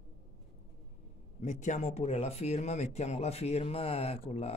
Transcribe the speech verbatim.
mettiamo pure la firma, mettiamo la firma con la